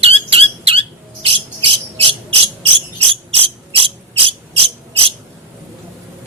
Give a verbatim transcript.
(no speech)